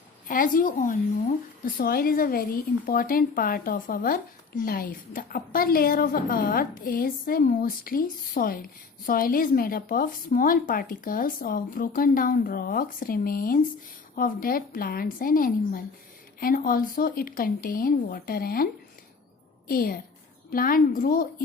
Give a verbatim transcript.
As you all know, the soil is a very important part of our life. The upper layer of earth is mostly soil. Soil is made up of small particles of broken down rocks, remains of dead plants and animals, and also it contains water and air. Plants grow